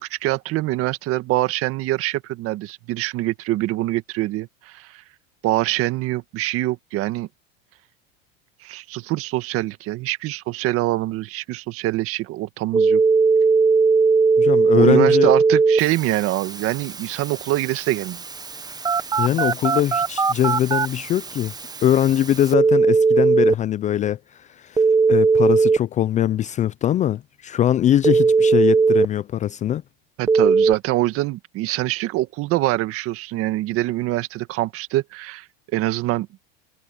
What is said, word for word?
Küçükken hatırlıyorum ya, üniversiteler bahar şenliği yarışı yapıyordu neredeyse. Biri şunu getiriyor, biri bunu getiriyor diye. Bahar şenliği yok, bir şey yok. Yani sıfır sosyallik ya. Hiçbir sosyal alanımız yok. Hiçbir sosyalleşecek ortamımız yok. Hocam O üniversite öğrenci artık şey mi yani abi? Yani insan okula gidesi de gelmiyor. yani okulda hiç cezbeden bir şey yok ki. Öğrenci bir de zaten eskiden beri hani böyle e, parası çok olmayan bir sınıfta ama şu an iyice hiçbir şey yettiremiyor parasını. Hatta zaten o yüzden insan istiyor ki okulda bari bir şey olsun. Yani gidelim üniversitede, kampüste en azından